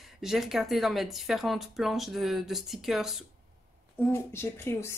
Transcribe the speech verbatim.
J'ai regardé dans mes différentes planches de, de stickers où j'ai pris aussi